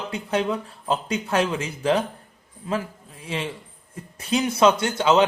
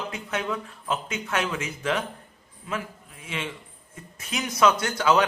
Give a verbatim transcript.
optic fiber? Optic fiber is the man, uh, thin surface our